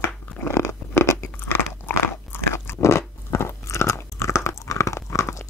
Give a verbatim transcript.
(no speech)